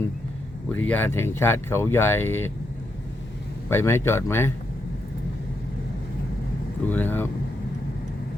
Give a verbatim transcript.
อุทยานแห่งชาติเขาใหญ่ไปไหมจอดไหมดูนะครับ